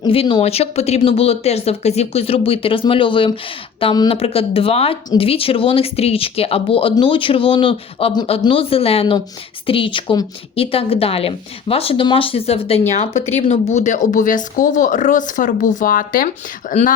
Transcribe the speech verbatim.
віночок, потрібно було теж за вказівкою зробити. Розмальовуємо там, наприклад, два, дві червоних стрічки, або одну червону, одну зелену стрічку і так далі. Ваше домашнє завдання потрібно буде обов'язково розфарбувати на